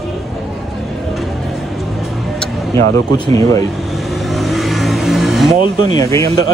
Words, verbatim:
यहाँ तो कुछ नहीं है भाई, मॉल तो नहीं है कहीं अंदर।